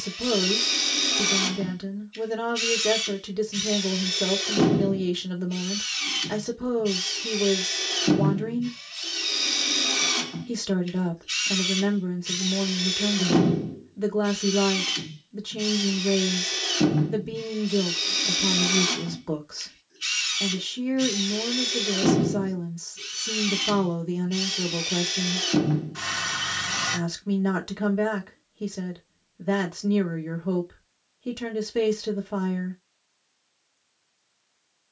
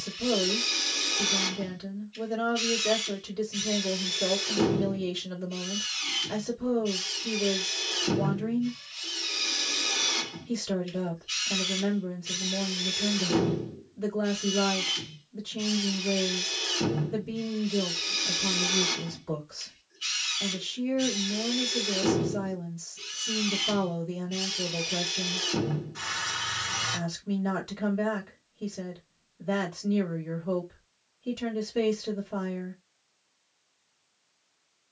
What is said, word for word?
'Suppose,' began Danton, with an obvious effort to disentangle himself from the humiliation of the moment, 'I suppose he was—wandering?' He started up, and a remembrance of the morning returned to him: the glassy light, the changing rays, the beaming gilt upon the useless books. And a sheer enormous abyss of silence seemed to follow the unanswerable question. 'Ask me not to come back,' he said. 'That's nearer your hope.' He turned his face to the fire.